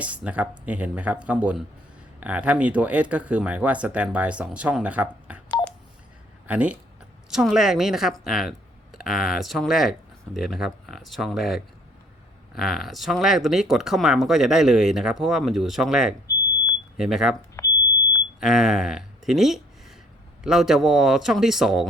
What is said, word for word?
นะครับนี่เห็นไหมครับข้างบนอ่าถ้ามีตัว S ก็คือหมายว่าสแตนด์บายสองช่องนะครับอันนี้ช่องแรกนี้นะครับอ่าอ่าช่องแรกเดี๋ยวนะครับช่องแรกอ่าช่องแรกตัวนี้กดเข้ามามันก็จะได้เลยนะครับเพราะว่ามันอยู่ช่องแรกเห็นไหมครับอ่าทีนี้เราจะวอลช่องที่สอง